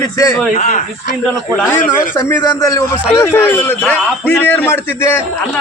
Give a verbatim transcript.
ನೀನು ಸಂವಿಧಾನದಲ್ಲಿ ಒಬ್ಬ ಸದಸ್ಯ ನೀನೇನ್ ಮಾಡ್ತಿದ್ದೆ?